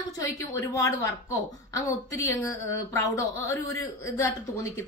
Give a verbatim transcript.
ചോദിക്കും ഒരുപാട് വർക്കോ അങ്ങ് ഒത്തിരി അങ്ങ് പ്രൗഡോ ഒരു ഒരു ഇതായിട്ട് തോന്നിക്കും.